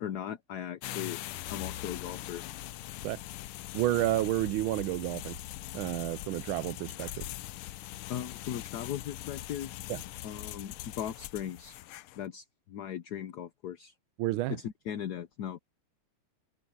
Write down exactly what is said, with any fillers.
or not, I actually I'm also a golfer. Okay. Where uh, where would you want to go golfing uh, from a travel perspective? Um, from a travel perspective, yeah. Um, Banff Springs. That's my dream golf course. Where's that? It's in Canada. No.